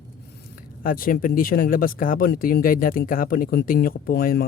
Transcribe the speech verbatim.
At syempre hindi siya naglabas kahapon. Ito yung guide natin kahapon, i-continue ko po ngayon mga